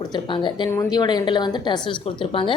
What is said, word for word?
கொடுத்துருப்பாங்க. தென் முந்தியோட எண்டில் வந்து டசல்ஸ் கொடுத்துருப்பாங்க.